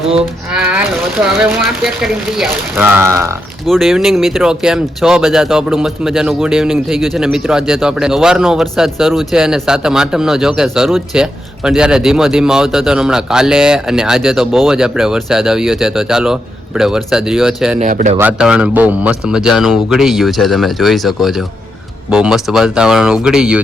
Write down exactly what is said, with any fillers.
Good evening મિત્રો, કેમ છો બધા? તો આપણું મસ્ત મજાનું ગુડ ઇવનિંગ થઈ ગયું છે ને મિત્રો. આજે તો આપણે સવારનો વરસાદ શરૂ છે અને સાતમ આઠમ નો જો કે શરૂ જ છે, પણ ત્યારે ધીમો ધીમો આવતો હતો. હમણાં કાલે અને આજે તો બહુ જ આપણે વરસાદ આવ્યો છે. તો ચાલો આપણે વરસાદ રહ્યો છે અને આપણે વાતાવરણ બહુ મસ્ત મજાનું ઉઘડી ગયું છે, તમે જોઈ શકો છો. બહુ મસ્ત વાતાવરણ ઉઘડી ગયું